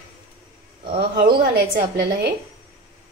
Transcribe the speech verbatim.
हळू घालायचं आपल्याला हे.